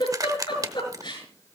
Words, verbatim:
(no speech)